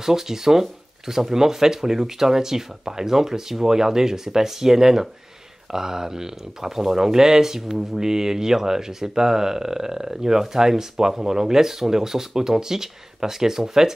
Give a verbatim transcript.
sources qui sont tout simplement faites pour les locuteurs natifs. Par exemple, si vous regardez, je ne sais pas, C N N euh, pour apprendre l'anglais, si vous voulez lire, je ne sais pas, euh, New York Times pour apprendre l'anglais, ce sont des ressources authentiques parce qu'elles sont faites